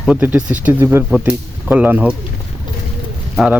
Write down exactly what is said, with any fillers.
প্রতিটি সৃষ্টিজীবের প্রতি কল্যাণ হোক। আর